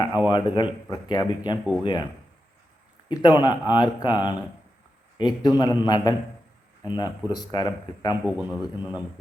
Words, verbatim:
അവാർഡുകൾ പ്രഖ്യാപിക്കാൻ പോവുകയാണ്. ഇത്തവണ ആർക്കാണ് ഏറ്റവും നല്ല നടൻ എന്ന പുരസ്കാരം കിട്ടാൻ പോകുന്നത് എന്ന് നമുക്ക്